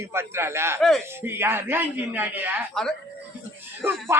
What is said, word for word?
பற்றால என் range